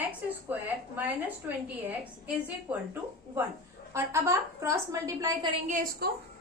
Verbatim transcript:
X square minus twenty x is equal to one. और अब आप क्रॉस मल्टीप्लाई करेंगे इसको,